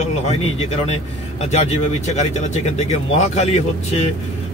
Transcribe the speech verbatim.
হয়নি, যে কারণে যা যেভাবে ইচ্ছা গাড়ি চালাচ্ছে। এখান থেকে মহাখালী হচ্ছে